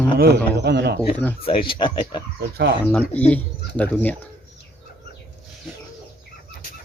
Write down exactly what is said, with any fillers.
เอาเลยตัวกันนะปูนะใส่ชาใส่ชาน้ำอีได้ตัวเนี้ย